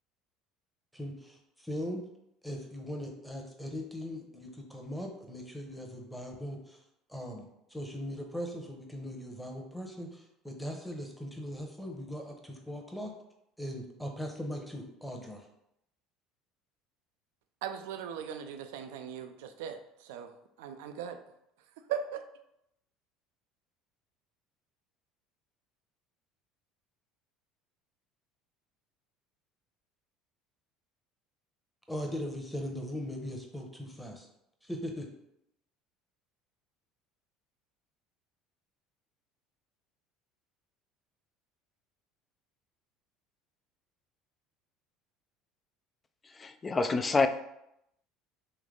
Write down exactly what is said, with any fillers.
Film. If you want to add anything, you could come up and make sure you have a viable um, social media presence so we can know you're a viable person. With that said, let's continue to have fun. We got up to four o'clock, and I'll pass the mic to Audra. I was literally going to do the same thing you just did, so I'm, I'm good. Oh, I did a reset in the room. Maybe I spoke too fast. Yeah, I was going to say,